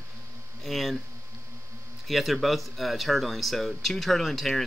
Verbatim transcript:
and yet they're both uh, turtling. So two turtling Terrans